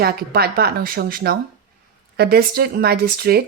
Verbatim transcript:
Jaki pat pat nong shong shnong. Ka district magistrate